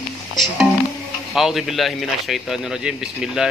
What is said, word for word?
A'udzu billahi minasyaitonir rajim. Bismillah.